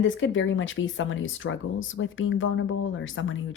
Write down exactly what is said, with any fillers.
This could very much be someone who struggles with being vulnerable or someone who